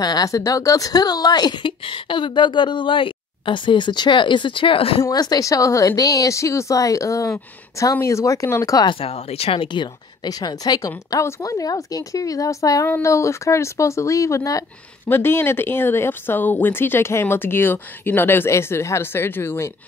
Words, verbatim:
I said, don't go to the light. I said, don't go to the light. I said, it's a trap. It's a trap. Once they showed her, and then she was like, um, Tommy is working on the car. I said, oh, they trying to get him. They trying to take him. I was wondering. I was getting curious. I was like, I don't know if Curtis is supposed to leave or not. But then at the end of the episode, when T J came up to give, you know, they was asking how the surgery went.